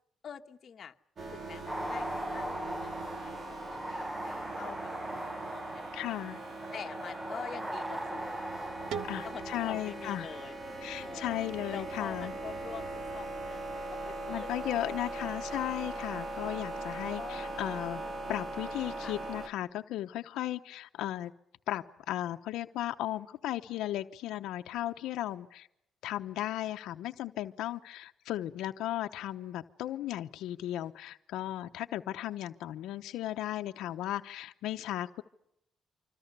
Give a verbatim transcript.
เออ จริง ๆ อะ ถึงแม้มันใกล้ตัวมากเลยนะ เราแบบ ค่ะ แต่มันก็ยังดีกว่าศูนย์ อา ก็เหมือนใชที่่เราไม่มคี่ะ เลย เอใช่อ เลยคแล้วก็่ะ มันร่วม ๆ สิบสอง เดือน มันก็ไม่เวมอันร์กอก็เยอะะ นะคะ ใช่ค่ะ ก็อยากจะให้ เอ่อ ปรับวิธีคคิ่ะ ดนะคะ ก็คือค่อย ๆ เอ่อ ปรับ อ่า เขาเรียกว่า ออมเข้าไปทีละเล็กทีละน้อยเท่าที่เราทำได้อะค่ะ ไม่จำเป็นต้องฝืน แล้วก็ทำแบบตู้มใหญ่ทีเดียว ก็ถ้าเกิดว่าทำอย่างต่อเนื่อง เชื่อได้เลยค่ะว่าไม่ช้าคุณ